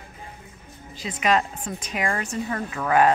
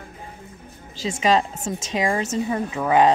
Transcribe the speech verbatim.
She's got some tears in her dress.